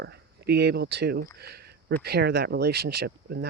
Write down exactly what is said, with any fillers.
be able to repair that relationship and that